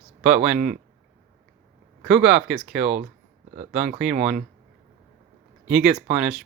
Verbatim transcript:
But when Kugoth gets killed, the Unclean One, he gets punished